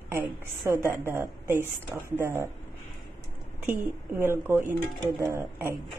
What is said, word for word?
egg, so that the taste of the tea will go into the egg.